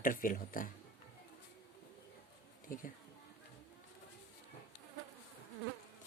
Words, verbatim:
Water feel होता है। ठीक है।